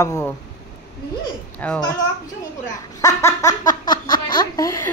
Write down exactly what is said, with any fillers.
Bravo. Oh.